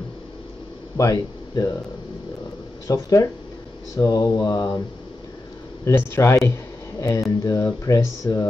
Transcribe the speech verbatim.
by the software. So um, let's try and uh, press uh,